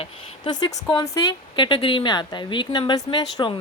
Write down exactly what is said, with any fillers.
तो सिक्स कौन से कैटेगरी में आता है? वीक नंबर्स में, स्ट्रॉन्ग